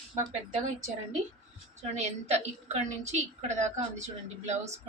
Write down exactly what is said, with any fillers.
బాగా పెద్దగా ఇచ్చారండి. చూడండి ఎంత ఇక్కడ నుంచి ఇక్కడ దాకా ఉంది చూడండి బ్లౌజ్.